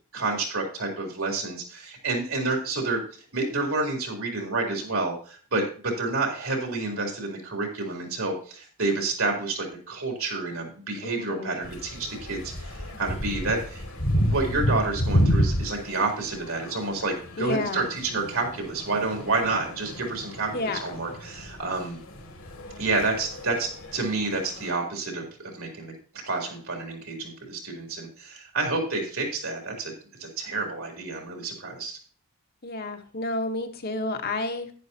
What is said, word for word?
construct type of lessons, and and they're so they're ma- they're learning to read and write as well, but but they're not heavily invested in the curriculum until they've established like a culture and a behavioral pattern to teach the kids how to be that. What your daughter's going through is, is like the opposite of that. It's almost like go ahead and Yeah. start teaching her calculus. Why don't why not just give her some calculus Yeah. homework? Um, yeah, that's that's to me that's the opposite of, of making the classroom fun and engaging for the students. And I hope they fix that. That's a it's a terrible idea. I'm really surprised. Yeah. No, me too. I